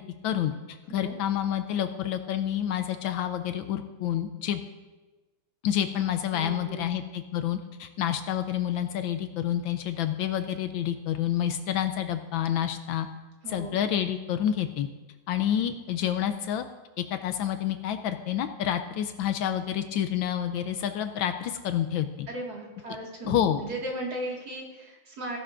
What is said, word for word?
ती करून घरकामामध्ये लवकर-लवकर मी माझा चहा वगैरे उरकून जे जे पण माझा व्यायाम वगैरे आहे ते करून, नाश्ता वगैरे मुलांचा रेडी करून, त्यांचे डब्बे वगैरे रेडी करून, मिस्टरांचा डब्बा, नाश्ता हो. सगळं रेडी करून घेते. आणि जेवणाचं एका तासामध्ये मी काय करते ना, रात्रीच भाज्या वगैरे चिरणं वगैरे सगळं रात्रीच करून ठेवते. अरे वाह! फारच छान. हो. म्हणजे ते म्हणता येईल की स्मार्ट